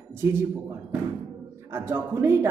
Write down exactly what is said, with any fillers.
ঝিঝি পোকার দল। আর যখনই